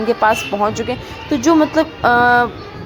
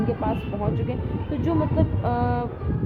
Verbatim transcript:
के पास पहुंच चुके हैं। तो जो मतलब आ,